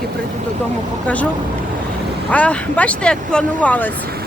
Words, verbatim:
Прийду додому, покажу. А бачите, як планувалось?